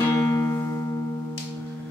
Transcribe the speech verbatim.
(no speech)